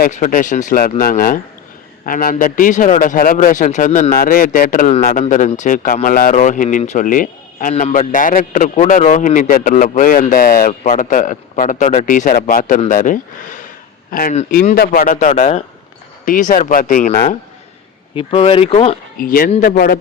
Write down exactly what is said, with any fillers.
எக்ஸ்பெக்டேஷன்ஸில் இருந்தாங்க. அண்ட் அந்த டீசரோட செலிப்ரேஷன்ஸ் வந்து நிறைய தேட்டரில் நடந்துருந்துச்சு, கமலா ரோஹிணின்னு சொல்லி. அண்ட் நம்ம டைரக்டர் கூட ரோஹிணி தேட்டரில் போய் அந்த படத்தை படத்தோட டீசரை பார்த்துருந்தாரு. அண்ட் இந்த படத்தோட டீசர் பார்த்தீங்கன்னா இப்போ வரைக்கும் எந்த படத்தோட